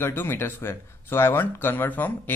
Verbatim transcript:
equal to meter square. So I want convert from